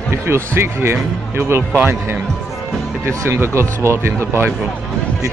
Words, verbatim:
If you seek him, you will find him. It is in the God's word in the Bible. If